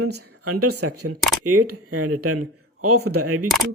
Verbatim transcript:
under section eight and ten of the A V Q